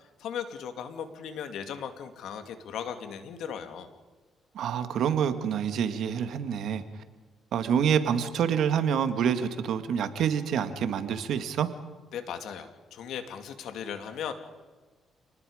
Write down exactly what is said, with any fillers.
섬유 구조가 한번 풀리면 예전만큼 강하게 돌아가기는 힘들어요. 아, 그런 거였구나. 이제 이해를 했네. 어, 종이에 방수 처리를 하면 물에 젖어도 좀 약해지지 않게 만들 수 있어? 네, 맞아요. 종이에 방수 처리를 하면